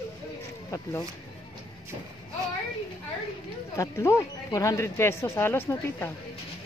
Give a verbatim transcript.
Tatlo. Tatlo? four hundred pesos halos, no tita?